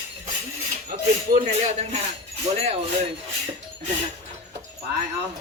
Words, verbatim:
เอาขึ้นปุ้นให้แล้วตั้งหากบ่แล้วเลยไปเอา